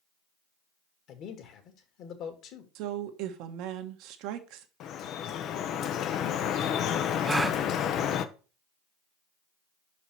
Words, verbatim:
I mean to have it, and the boat too. So if a man strikes.